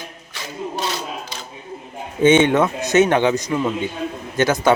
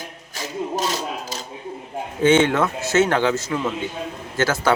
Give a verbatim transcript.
এই হলো সেই নাগা বিষ্ণু মন্দির, যেটা